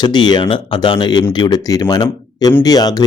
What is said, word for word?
ചെയ്യുകയാണ്. അതാണ് എം ഡിയുടെ തീരുമാനം. എം ഡി ആഗ്രഹിക്കുന്നത്